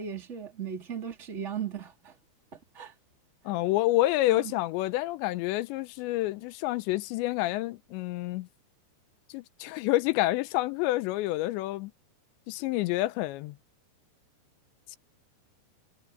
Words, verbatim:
也是每天都是一样的。嗯，我我也有想过，但是我感觉就是就上学期间感觉，嗯，就就尤其感觉去上课的时候，有的时候就心里觉得很